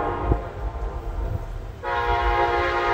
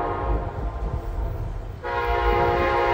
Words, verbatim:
(no speech)